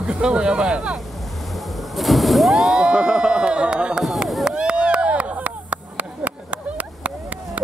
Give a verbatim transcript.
これやばい。